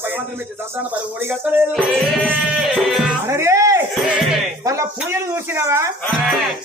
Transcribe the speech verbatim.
భగవంతుని మెచ్చి సంతాన పరి ఓడిగట్టలేదు. అరే వాళ్ళ పూజలు చూసినావా?